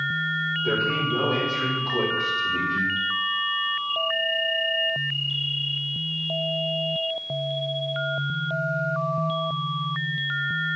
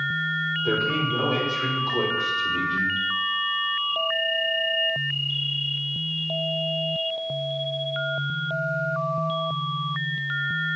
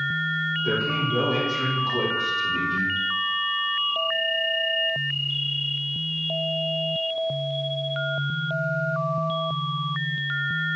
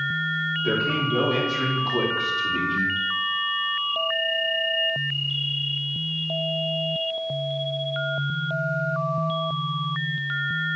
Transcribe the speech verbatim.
There came no answering clicks to the E.